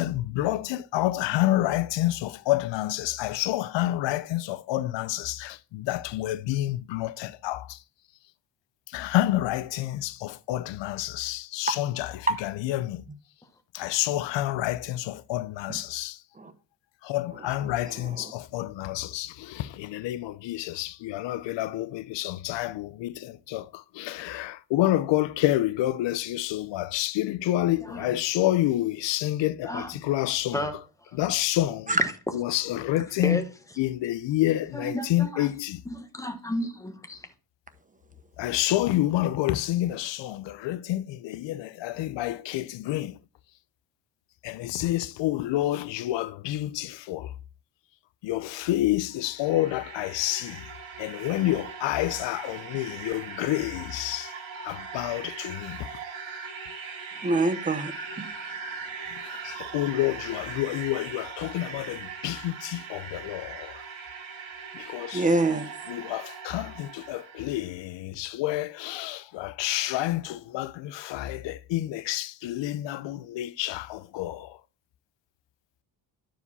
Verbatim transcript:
blotting out handwritings of ordinances. I saw handwritings of ordinances that were being blotted out. Handwritings of ordinances. Sonja, if you can hear me, I saw handwritings of ordinances. Handwritings of ordinances. In the name of Jesus, we are not available. Maybe sometime we'll meet and talk. Woman of God, Carrie, God bless you so much. Spiritually, I saw you singing a particular song. That song was written in the year nineteen eighty. I saw you, woman of God, singing a song written in the year, I think, by Kate Green. And it says, "Oh Lord, you are beautiful. Your face is all that I see. And when your eyes are on me, your grace abound to me." My God. Oh Lord, you are, you are, you are, you are talking about the beauty of the Lord. Because yeah. you have come into a place where you are trying to magnify the inexplainable nature of God.